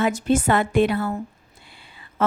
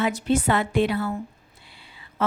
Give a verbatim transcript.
आज भी साथ दे रहा हूँ।